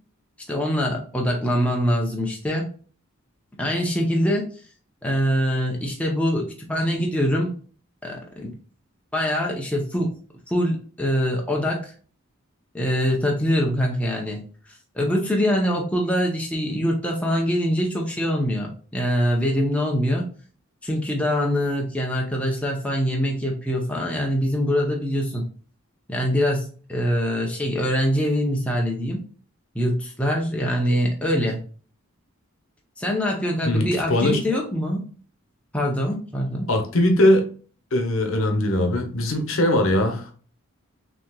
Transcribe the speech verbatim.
İşte onunla odaklanman lazım işte. Aynı şekilde e, işte bu kütüphaneye gidiyorum. E, bayağı işte full, full e, odak e, takılıyorum kanka yani. Öbür türlü yani okulda işte yurtta falan gelince çok şey olmuyor. E, verimli olmuyor. Çünkü dağınık yani arkadaşlar falan yemek yapıyor falan. Yani bizim burada biliyorsun. Yani biraz e, şey öğrenci evi misali diyeyim. Yurtlar yani öyle. Sen ne yapıyorsun kanka? Hmm, Bir aktivite kütüphane yok mu? Pardon, pardon. aktivite e, önemli değil abi. Bizim şey var ya.